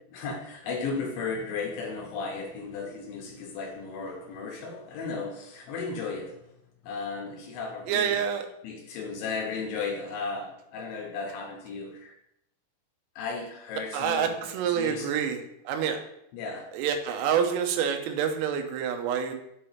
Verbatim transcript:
I do prefer Drake. I don't know why. I think that his music is like more commercial. I don't know. I really enjoy it. Um, he have a Yeah, really yeah. big tunes, and I really enjoy it. Uh, I don't know if that happened to you. I heard some I of his absolutely music. agree. I mean, Yeah, yeah, I was gonna say I can definitely agree on why you